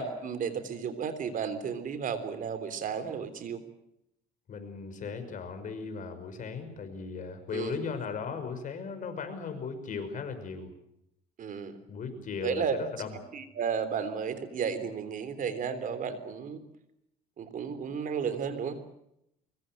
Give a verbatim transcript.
Ừm, để tập thể dục á, thì bạn thường đi vào buổi nào, buổi sáng hay là buổi chiều? Mình sẽ chọn đi vào buổi sáng, tại vì, à, vì một lý do Ừm. nào đó buổi sáng nó nó vắng hơn buổi chiều khá là nhiều. Ừm, Buổi vậy chiều là sẽ rất là sau đông. khi mà bạn mới thức dậy thì mình nghĩ cái thời gian đó bạn cũng cũng cũng cũng năng lượng hơn, đúng không?